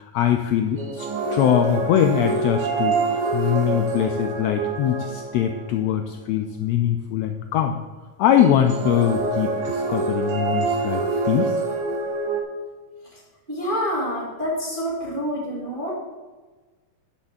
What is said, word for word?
I feel strong when I adjust to new places, like each step towards feels meaningful and calm. I want to keep discovering moments like these. Yeah, that's so true, you know.